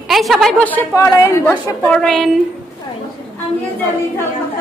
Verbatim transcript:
এই সবাই বসে পড়েন, বসে পড়েন।